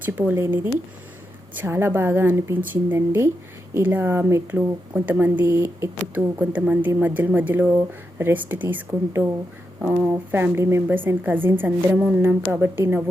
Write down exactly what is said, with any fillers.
మర్చిపోలేనిది, చాలా బాగా అనిపించిందండి. ఇలా మెట్లు కొంతమంది ఎక్కుతూ, కొంతమంది మధ్యలో మధ్యలో రెస్ట్ తీసుకుంటూ, ఫ్యామిలీ మెంబర్స్ అండ్ కజిన్స్ అందరము ఉన్నాం కాబట్టి నవ్వు